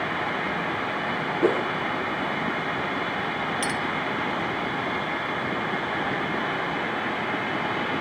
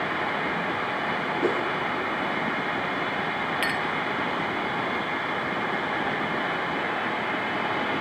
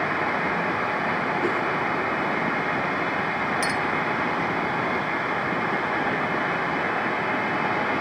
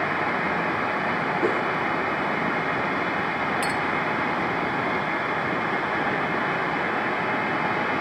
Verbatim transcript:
(no speech)